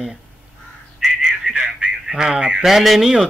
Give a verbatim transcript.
हाँ पहले नहीं होता।